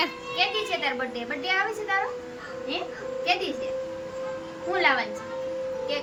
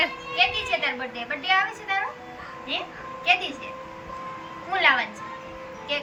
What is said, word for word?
કેદી છે તાર બર્થડે? બર્થડે આવે છે તારો? હે કેદી છે? હું લાવવાનું છે? કેક